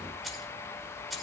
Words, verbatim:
(no speech)